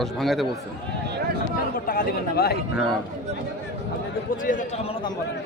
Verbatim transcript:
দশ ভাঙাইতে বলছেন টাকা দিবেন না ভাই। হ্যাঁ